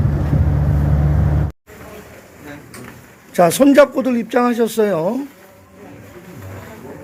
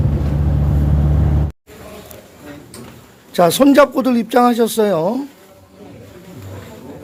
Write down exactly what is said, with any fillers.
자, 손잡고들 입장하셨어요.